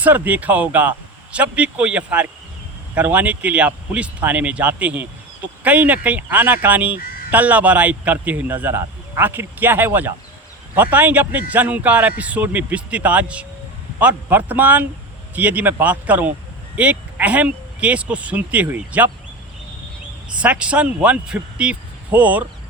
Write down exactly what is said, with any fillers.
अक्सर देखा होगा जब भी कोई एफ आई आर करवाने के लिए आप पुलिस थाने में जाते हैं तो कहीं ना कहीं आनाकानी टल्ला बराई करते हुए नज़र आते हैं। आखिर क्या है वजह, बताएंगे अपने जनहुंकार एपिसोड में विस्तृत आज। और वर्तमान की यदि मैं बात करूं, एक अहम केस को सुनते हुए जब सेक्शन एक सौ चौवन